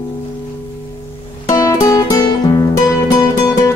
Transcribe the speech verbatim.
(no speech)